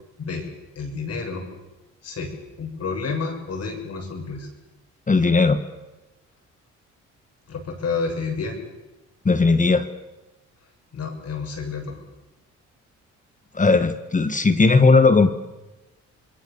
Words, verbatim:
B, el dinero. C, un problema. O D, una sonrisa. El dinero. ¿Respuesta definitiva? Definitiva. No, es un secreto. A ver, si tienes uno, lo,